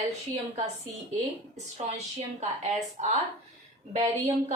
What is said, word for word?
calcium का सी ए, strontium का S R, barium का